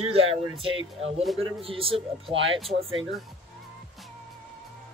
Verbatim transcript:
To do that, we're going to take a little bit of adhesive, apply it to our finger,